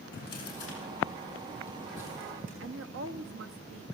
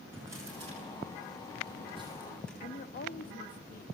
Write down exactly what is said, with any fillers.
And you always must